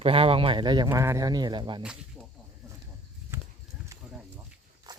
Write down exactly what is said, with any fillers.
ไปหาวางใหม่แล้วอยากมาแถวนี้แหละวันนี้